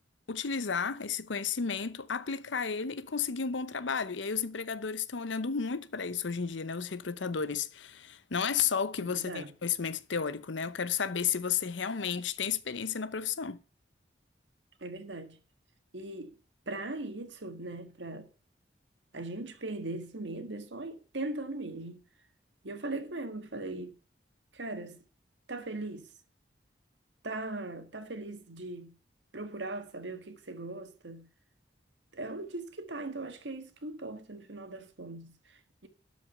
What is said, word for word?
utilizar esse conhecimento, aplicar ele e conseguir um bom trabalho. E aí os empregadores estão olhando muito para isso hoje em dia, né? Os recrutadores. Não é só o que você tem de É. conhecimento teórico, né? Eu quero saber se você realmente tem experiência na profissão. É verdade. E para isso, né, para a gente perder esse medo, é só ir tentando mesmo. E eu falei com ela, eu falei, cara, tá feliz? Tá, tá feliz de procurar saber o que que você gosta? Ela disse que tá, então acho que é isso que importa no final das contas.